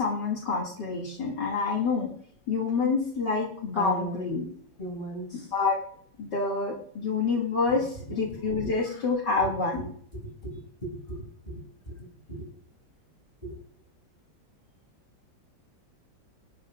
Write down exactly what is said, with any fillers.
someone's constellation, and I know humans like I know boundaries, humans. but the universe refuses to have one.